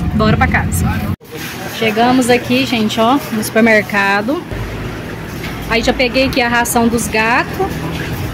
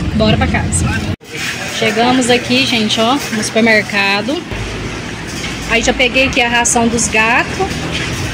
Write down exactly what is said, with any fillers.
Bora pra casa. Chegamos aqui, gente, ó, no supermercado. Aí já peguei aqui a ração dos gatos.